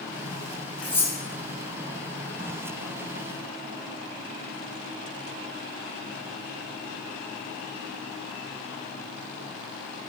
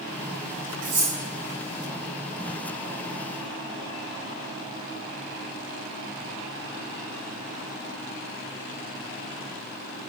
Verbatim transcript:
(no speech)